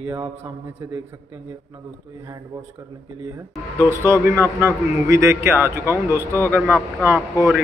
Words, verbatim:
ये आप सामने से देख सकते हैं, ये अपना दोस्तों ये हैंड वॉश करने के लिए है। दोस्तों अभी मैं अपना मूवी देख के आ चुका हूँ। दोस्तों अगर मैं आपका आपको